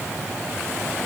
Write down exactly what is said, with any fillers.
(no speech)